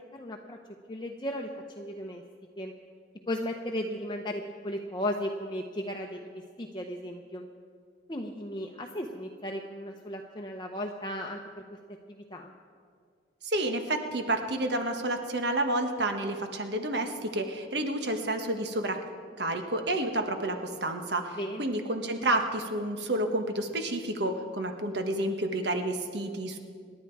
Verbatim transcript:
Magari un approccio più leggero alle faccende domestiche, tipo smettere di rimandare piccole cose come piegare a dei vestiti, ad esempio. Quindi dimmi, ha senso iniziare con una sola azione alla volta anche per queste attività? Sì, in effetti partire da una sola azione alla volta nelle faccende domestiche riduce il senso di sovraccarico e aiuta proprio la costanza. Bene. Quindi concentrarti su un solo compito specifico, come appunto ad esempio piegare i vestiti